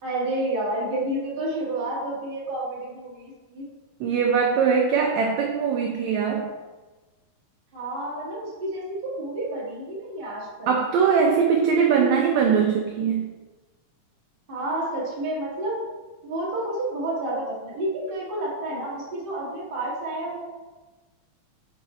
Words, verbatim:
अरे यार, यहीं से तो शुरुआत होती है कॉमेडी मूवीज की। ये बात तो है, क्या एपिक मूवी थी यार। हाँ मतलब उसकी जैसी तो मूवी बनी ही नहीं आज तक। अब तो ऐसी पिक्चरें बनना ही बंद हो चुकी हैं। हाँ सच में मतलब वो तो मुझे बहुत ज्यादा पसंद है, लेकिन मेरे को लगता है ना उसके जो अगले पार्ट्स आए हैं वो